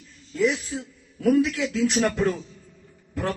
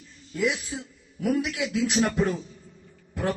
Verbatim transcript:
యేసు ముందుకే దించినప్పుడు